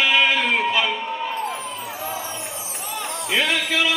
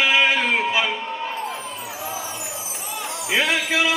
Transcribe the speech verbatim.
يا كرام